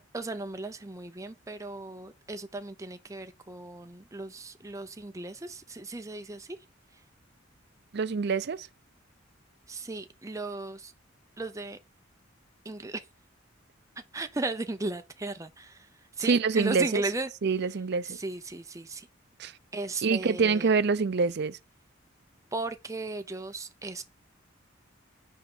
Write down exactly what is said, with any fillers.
O sea, no me la sé muy bien, pero eso también tiene que ver con los, los ingleses, si se dice así. ¿Los ingleses? Sí, los, los de Ingle- los de Inglaterra. Sí, ¿Sí? los ¿Los ingleses. ingleses? Sí, los ingleses. Sí, sí, sí, sí. ¿Y qué tienen que Este, ver los ingleses? porque ellos